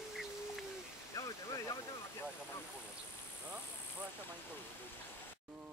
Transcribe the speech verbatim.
Ya, ya, ya, ya.